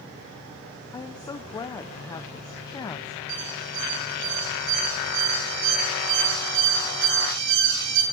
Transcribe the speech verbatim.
I am so glad to have this chance.